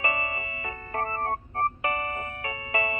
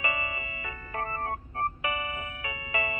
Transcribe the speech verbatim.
(no speech)